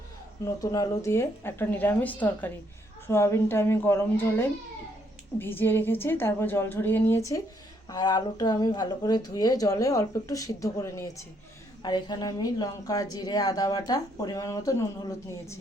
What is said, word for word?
নতুন আলু দিয়ে একটা নিরামিষ তরকারি। সোয়াবিনটা আমি গরম জলে ভিজিয়ে রেখেছি, তারপর জল ঝরিয়ে নিয়েছি। আর আলুটা আমি ভালো করে ধুয়ে জলে অল্প একটু সিদ্ধ করে নিয়েছি। আর এখানে আমি লঙ্কা, জিরে, আদা বাটা, পরিমাণ মতো নুন হলুদ নিয়েছি।